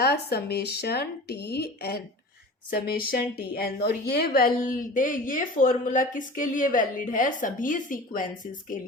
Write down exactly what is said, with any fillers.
Summation T N, summation T N. और ये valid ये फॉर्मूला किसके लिए वैलिड है? सभी सीक्वेंसेस के लिए।